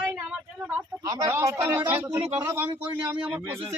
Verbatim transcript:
আমার জন্য রাস্তা আমি কোনো খারাপ আমি করিনি আমি আমার